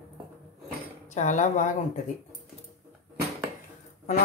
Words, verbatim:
చాలా బాగుంటుంది.